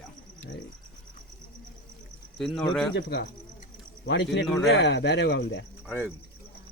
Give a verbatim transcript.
ತಿನ್ನೋಡೆ ವಾಡಿ ಬೇರೆ ಆಗುಂದೆ